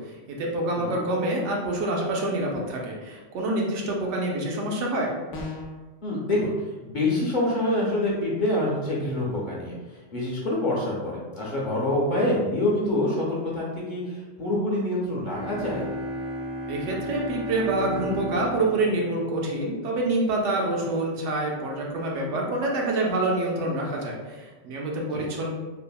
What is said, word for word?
এতে পোকামাকড় কমে আর পশুর আশেপাশেও নিরাপদ থাকে। কোনো নির্দিষ্ট পোকা নিয়ে বেশি সমস্যা হয়? হুম, দেখুন, বেশি সমস্যা হয় আসলে পিঁপড়ে আর হচ্ছে ঘৃণ পোকা নিয়ে। বিশেষ করে বর্ষার পরে। আসলে ঘরোয়া উপায়ে নিয়মিত সতর্ক থাকতে কি পুরোপুরি নিয়ন্ত্রণ রাখা যায়? এক্ষেত্রে পিঁপড়ে বা ঘুনপোকা পুরোপুরি নির্মূল কঠিন, তবে নিম পাতা, রসুন, ছাই পর্যায়ক্রমে ব্যবহার করলে দেখা যায় ভালো নিয়ন্ত্রণ রাখা যায়। নিয়মিত জি। পরিচ্ছন্ন